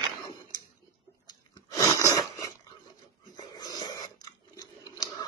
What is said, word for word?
(no speech)